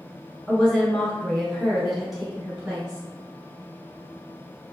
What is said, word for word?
Or was it a mockery of her that had taken her place?